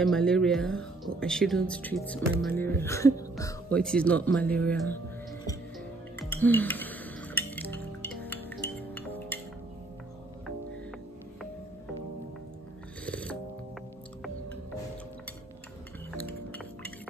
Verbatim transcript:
malaria, or I shouldn't treat my malaria, or it is not malaria.